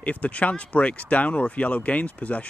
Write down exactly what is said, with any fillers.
If the chance breaks down or if yellow gains possession,